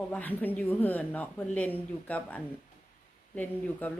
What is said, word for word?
บ้านเพิ่นอยู่เหินเนาะเพิ่นเล่นอยู่กับอันเล่นอยู่กับ